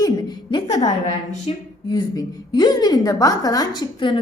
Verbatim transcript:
Ne kadar vermişim? yüz bin. yüz binin de bankadan çıktığını